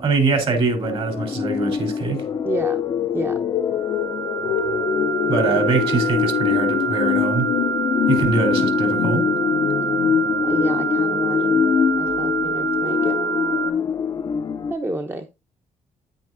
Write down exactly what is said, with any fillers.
I mean, yes, I do, but not as much as regular cheesecake. Yeah, yeah. But uh, baked cheesecake is pretty hard to prepare at home. You can do it, it's just difficult. Uh, yeah, I can't imagine myself being able to make it. Maybe one day.